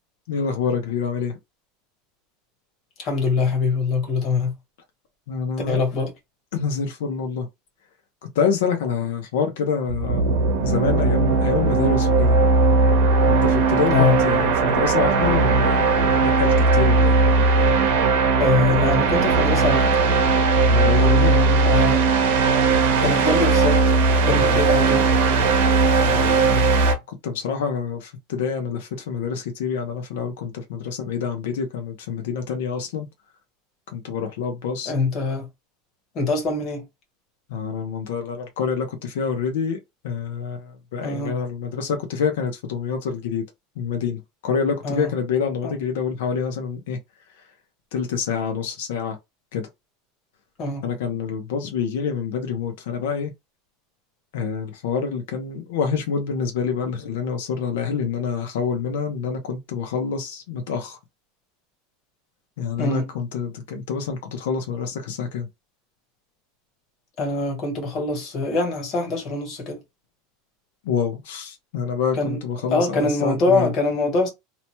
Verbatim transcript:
ايه الاخبار يا كبير؟ عامل ايه؟ الحمد لله يا حبيبي، والله كله تمام. انت ايه انا الاخبار؟ انا زي الفل والله. كنت عايز اسالك على حوار كده. زمان ايام ايام المدارس وكده. انت في ابتدائي كنت اه في مدرسه واحده ولا ولا نقلت كتير ولا ايه؟ آه، لا انا كنت في مدرسه واحده. يعني اه كانت جنبي بالظبط، جنب البيت على طول. كنت بصراحه في ابتدائي انا لفيت في مدارس كتير، يعني انا في الاول كنت في مدرسه بعيده عن بيتي وكانت في مدينه تانية اصلا. كنت بروح لها بباص. انت انت اصلا من ايه؟ انا المنطقه اللي انا القريه اللي كنت فيها اوريدي، يعني اه انا المدرسه اللي كنت فيها كانت في دمياط الجديده المدينه. القريه اللي كنت فيها اه كانت بعيده عن دمياط اه الجديده، اقول حوالي مثلا ايه، تلت ساعة نص ساعة كده. اه أنا كان الباص بيجيلي من بدري موت، فأنا بقى إيه، آه، الحوار اللي كان وحش موت بالنسبة لي بقى اللي خلاني أصر على أهلي إن أنا أحول منها، إن أنا كنت بخلص متأخر. يعني أنا اه كنت، أنت مثلا كنت تخلص مدرستك الساعة كام؟ انا كنت بخلص يعني على الساعه حداشر ونص كده. واو. أنا بقى كنت كان بخلص اه على كان الساعة الموضوع اتنين. كان الموضوع